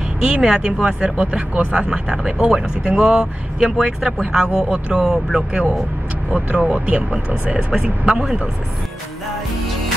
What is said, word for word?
y me da tiempo de hacer otras cosas más tarde. O bueno, si tengo tiempo extra, pues hago otro bloque o otro tiempo. Entonces, pues sí, vamos entonces.